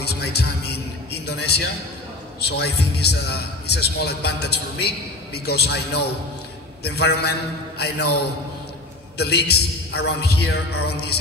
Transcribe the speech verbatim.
It's my time in Indonesia, so I think it's a, it's a small advantage for me because I know the environment, I know the leagues around here, around this